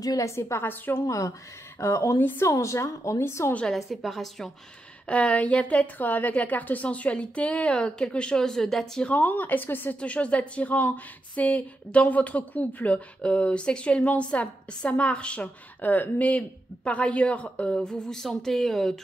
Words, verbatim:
Dieu, la séparation, euh, euh, on y songe, hein, on y songe à la séparation. Euh, il y a peut-être avec la carte sensualité euh, quelque chose d'attirant. Est-ce que cette chose d'attirant, c'est dans votre couple, euh, sexuellement ça, ça marche, euh, mais par ailleurs euh, vous vous sentez euh,